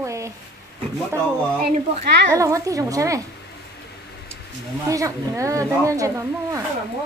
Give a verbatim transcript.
왜? mất đâu mà? Em đi bộ cá. Đó là mất thì trong của trái này. Thì trong nữa, tự nhiên chạy bấm không à?